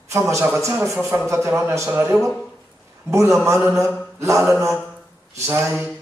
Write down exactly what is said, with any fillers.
fa mazava tsara fa fanatanterana asanareo a mbola manana lalana zay